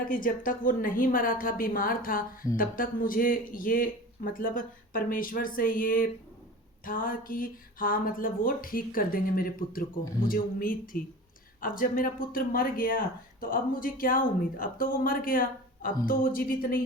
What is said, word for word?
कि जब तक वो नहीं मरा था, बीमार था, तब तक मुझे ये मतलब परमेश्वर से ये था कि हाँ मतलब वो ठीक कर देंगे मेरे पुत्र को, मुझे उम्मीद थी। अब जब मेरा पुत्र मर गया तो अब मुझे क्या उम्मीद, अब तो वो मर गया, अब तो वो जीवित नहीं